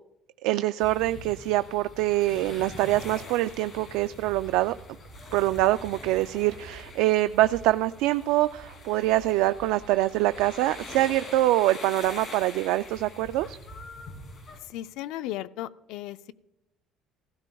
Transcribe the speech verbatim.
el desorden que sí aporte en las tareas más por el tiempo que es prolongado, prolongado como que decir, eh, vas a estar más tiempo, podrías ayudar con las tareas de la casa. ¿Se ha abierto el panorama para llegar a estos acuerdos? Sí se han abierto, eh, sí